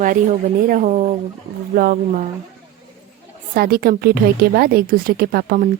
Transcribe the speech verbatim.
वारी हो बने रहो ब्लॉग में। शादी कंप्लीट होए के बाद एक दूसरे के पापा मन